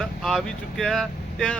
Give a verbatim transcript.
ਆ ਵੀ ਚੁੱਕਿਆ।